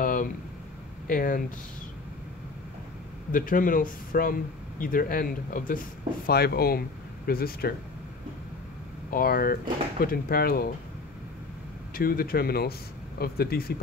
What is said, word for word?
um, and the terminals from either end of this five ohm resistor are put in parallel to the terminals of the D C